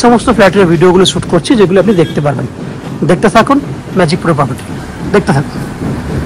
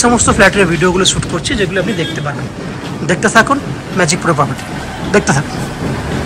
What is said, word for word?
সমস্ত ফ্ল্যাটের ভিডিওগুলো শুট করছি, যেগুলো আপনি দেখতে পারবেন। দেখতে থাকুন ম্যাজিক প্রো প্রপার্টি, দেখতে থাকুন।